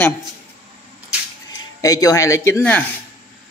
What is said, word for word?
em. E cho hai không chín ha.